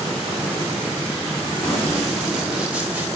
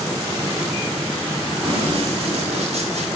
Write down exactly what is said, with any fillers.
(no speech)